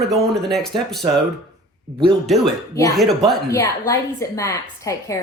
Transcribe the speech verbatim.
to go on to the next episode, we'll do it. We'll yeah. hit a button. Yeah, ladies at Max, take care.